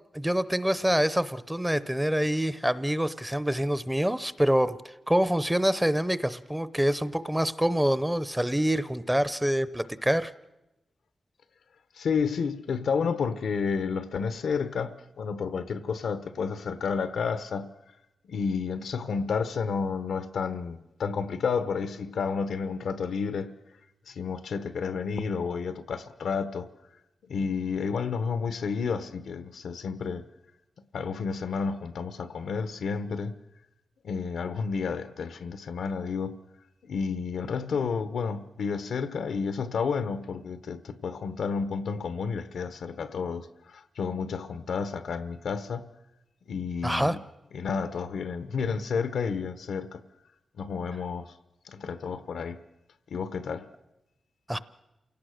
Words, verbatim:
Yo no tengo esa, esa fortuna de tener ahí amigos que sean vecinos míos, pero ¿cómo funciona esa dinámica? Supongo que es un poco más cómodo, ¿no? De salir, juntarse, platicar. Sí, sí, está bueno porque los tenés cerca, bueno, por cualquier cosa te puedes acercar a la casa y entonces juntarse no, no es tan, tan complicado, por ahí si cada uno tiene un rato libre, decimos, che, ¿te querés venir o voy a tu casa un rato? Y igual nos vemos muy seguido, así que no sé, siempre algún fin de semana nos juntamos a comer, siempre, eh, algún día de- del fin de semana, digo, y el resto, bueno, vive cerca y eso está bueno porque te, te puedes juntar en un punto en común y les queda cerca a todos. Yo hago muchas juntadas acá en mi casa y, Ajá. y nada, todos vienen, vienen cerca y viven cerca. Nos movemos entre todos por ahí. ¿Y vos qué tal?